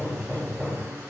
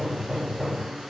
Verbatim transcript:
(no speech)